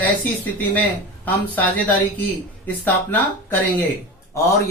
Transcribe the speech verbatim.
ऐसी स्थिति में हम साझेदारी की स्थापना करेंगे और